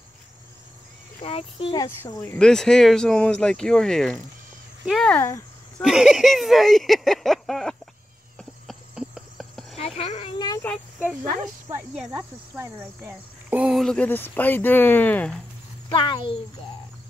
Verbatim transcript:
That's so weird. This hair is almost like your hair. Yeah. So he said yeah. Is that a spider? Yeah, that's a spider right there. Oh, look at the spider. Spider.